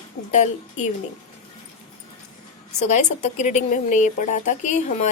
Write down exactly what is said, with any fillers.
Dull evening. So guys, अब तक की रीडिंग में हमने ये पढ़ा था कि हमारे